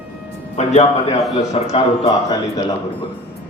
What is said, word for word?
पंजाबमध्ये आपलं सरकार होतं अकाली दलाबरोबर.